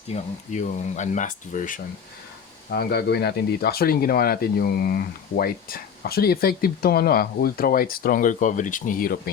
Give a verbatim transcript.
yung, yung unmasked version. Ang gagawin natin dito, actually yung ginawa natin yung white. Actually effective tong ano ah, ultra white stronger coverage ni Hero Paint.